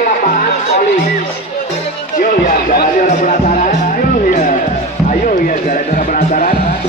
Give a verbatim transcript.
Lapangan poli. Yuk ya, jalan orang penasaran. Yuk ya, ayo ya jalan orang penasaran.